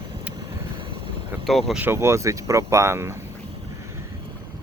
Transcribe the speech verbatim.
того, що возить пропан.